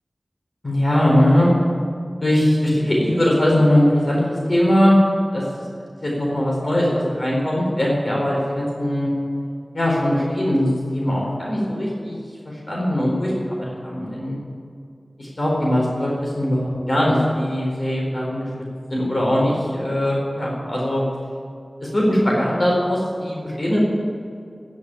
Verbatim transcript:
Ja, ne? Durch durch die K I wird das alles noch mal 'n brisanteres Thema. Das das ist jetzt noch mal was Neues, was da reinkommt, während wir aber diese ganzen, ja, schon bestehenden Systeme auch noch gar nicht so richtig verstanden und durchgearbeitet haben. Denn ich glaube, die meisten Leute wissen überhaupt gar nicht, wie Safe datengeschützt sind oder auch nicht. Äh, ja, also es wird 'n Spagat daraus, die bestehenden